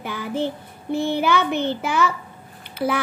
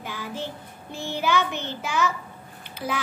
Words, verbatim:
बता दे। मेरा बेटा